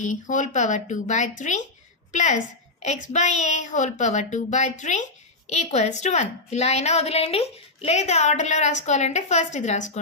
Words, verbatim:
whole power two by three plus x by a whole power two by three equals to one. ఇలా అయినా వదిలేండి, లేదా ఆర్డర్లో రాసుకోవాలంటే first ఇది రాసుకోండి.